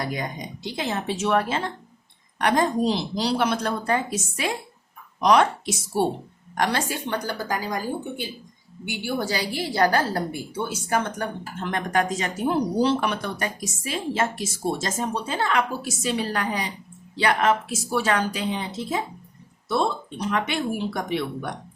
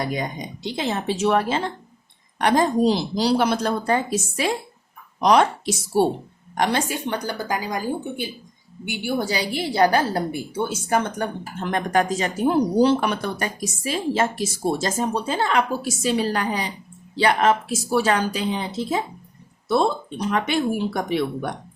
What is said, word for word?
गया है, ठीक है, यहाँ पे जो आ गया ना। अब है whom, whom का मतलब होता है किससे और किसको। अब मैं सिर्फ मतलब बताने वाली हूँ क्योंकि वीडियो हो जाएगी ज़्यादा लंबी, तो इसका मतलब हम मैं बताती जाती हूँ। whom का मतलब होता है किससे या किसको, जैसे हम बोलते हैं ना आपको किससे मिलना है या आप किसको जानते हैं, ठीक है, तो वहाँ पे whom का प्रयोग होगा।